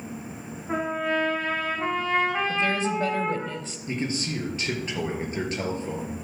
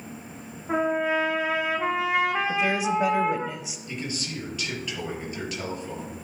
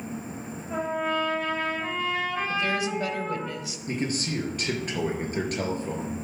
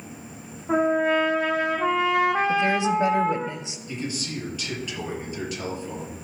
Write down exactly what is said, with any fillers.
But there is a better witness. He can see her tiptoeing at their telephone.